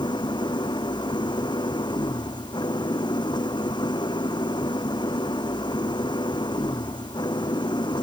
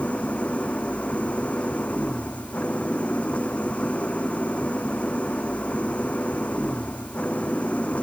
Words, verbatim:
(no speech)